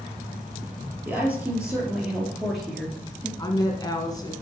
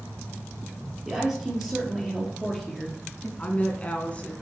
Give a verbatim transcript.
The Ice King certainly held court here. I met Alice at